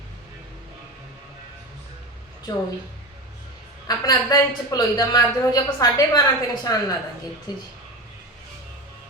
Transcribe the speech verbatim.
ਚੌਵੀ ਆਪਣਾ ਅੱਧਾ ਇੰਚ ਪਲੋਈ ਦਾ ਮਾਰ ਦਿਓ ਜੀ। ਆਪਾਂ ਸਾਢੇ ਬਾਰਾਂ ਤੇ ਨਿਸ਼ਾਨ ਲਾ ਦਾਂਗੇ ਇੱਥੇ ਜੀ।